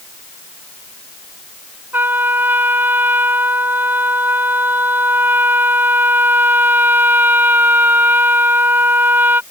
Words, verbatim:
(no speech)